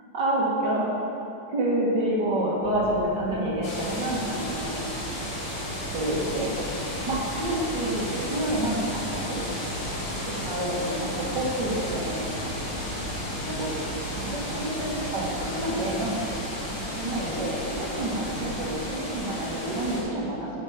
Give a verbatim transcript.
아, 웃겨. 그, 그리고 너가 지금 방금 얘기한 거 생각나는 그 이제 막 친구들이 생각을 하는 거 같고 가을에 가서 꽃을 보고 어, 근데 그냥 이제 꽃이나 이런 거 이런 게 있잖아.